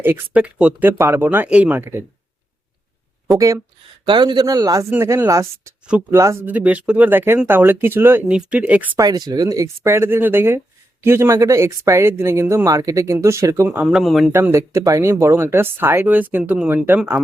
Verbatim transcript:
Expect করতে পারবো না এই মার্কেটে। ওকে, কারণ যদি আপনারা লাস্ট দিন দেখেন, লাস্ট লাস্ট যদি বৃহস্পতিবার দেখেন তাহলে কি ছিল, নিফটির এক্সপায়ারি ছিল, কিন্তু এক্সপায়ারি দিনে দেখে কি হচ্ছে মার্কেটে, এক্সপায়ারির দিনে কিন্তু মার্কেটে কিন্তু সেরকম আমরা মোমেন্টাম দেখতে পাইনি, বরং একটা সাইডওয়েজ কিন্তু মোমেন্টাম